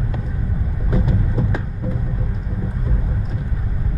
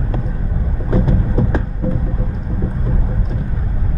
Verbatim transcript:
(no speech)